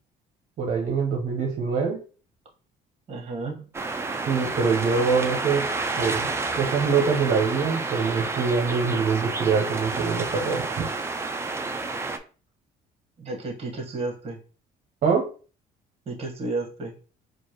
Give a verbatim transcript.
por ahí en el dos mil diecinueve. Ajá. Sí, pero yo, no sé, por cosas locas de la vida, terminé estudiando ingeniería industrial como segunda carrera. ¿Qué, qué, qué, qué estudiaste? ¿Ah? ¿Y qué estudiaste?